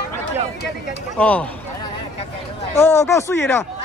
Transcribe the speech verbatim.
哦，哦，够水的啦。